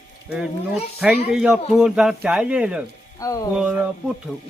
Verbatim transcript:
นดแทงก็ยอดควรจะจ่ายเลยเลยพูดถึง